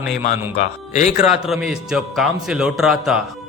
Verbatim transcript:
नहीं मानूंगा। एक रात रमेश जब काम से लौट रहा था